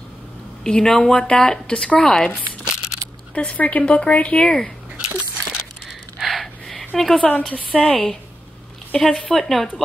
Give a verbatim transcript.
You know what that describes? This freaking book right here. And it goes on to say, it has footnotes.